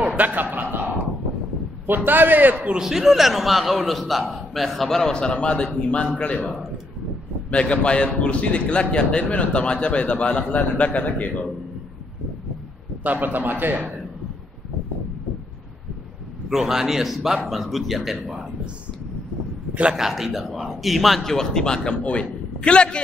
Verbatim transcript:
ډکه پرته خو تا وې کرسي لوله نو ما هغه ولوسته مې خبره ورسره ما د ایمان کړې وه مې که په آیت کرسي د کلک یقین وي نو تماچه به یې د بالغ لاندې ډکه نه کېږو تا په تماچه یقین روحاني اسباب مضبوط یقین غواړي بس کلک عقیده غواړي ایمان چې وختي ما کم اوې کلک